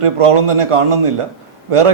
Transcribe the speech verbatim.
Problem തന്നെ കാണണമെന്നില്ല. വേറെ